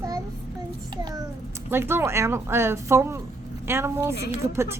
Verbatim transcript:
Like little animal, uh, foam animals that you could put together.